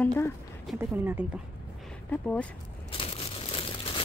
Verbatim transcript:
Ganda. Siyempre kunin natin to. Tapos